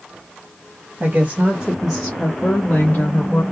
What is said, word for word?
"I guess not," said Missus Pepper, laying down her work.